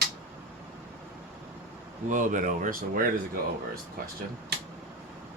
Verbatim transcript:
A little bit over, so where does it go over is the question.